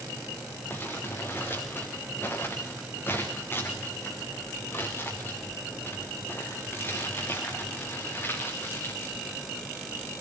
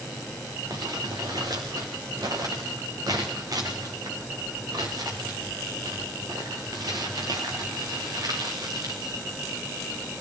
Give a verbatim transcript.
(no speech)